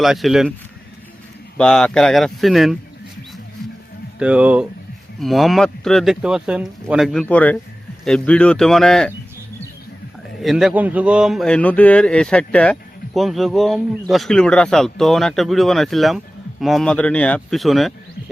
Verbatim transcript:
লাইছিলেন বা কারা কারা চিনেন। তো মোহাম্মদরে দেখতে পাচ্ছেন অনেকদিন পরে এই ভিডিওতে, মানে এন্দা কমসে কম এই নদীর এই সাইডটা কমসে কম দশ কিলোমিটার আসাল। তখন একটা ভিডিও বানাইছিলাম মোহাম্মদরে নিয়ে পিছনে।